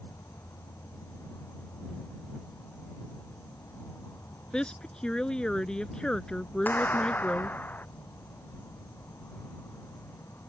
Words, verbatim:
This peculiarity of character grew with my growth.